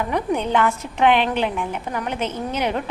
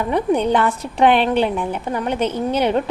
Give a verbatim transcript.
കാരണം last triangle ഉണ്ടായിരുന്നില്ല. അപ്പോൾ നമ്മളിത് ഇങ്ങനെ ഒരു